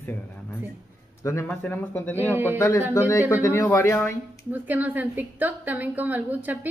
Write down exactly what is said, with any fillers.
Sí, ¿verdad, Nancy? Sí. ¿Dónde más tenemos contenido? Eh, Contales, ¿dónde hay tenemos, contenido variado ahí? Búsquenos en TikTok también como el Good Chapi.